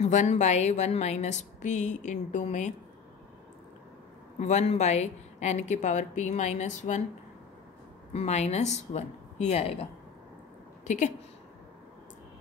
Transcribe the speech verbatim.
One by one minus P into में one by N की power P minus one minus one, ये आएगा। ठीक है,